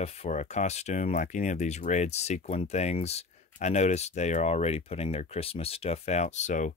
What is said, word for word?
for a costume, like any of these red sequin things. I noticed they are already putting their Christmas stuff out, so